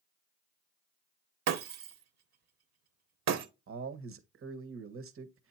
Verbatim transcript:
All his early realistic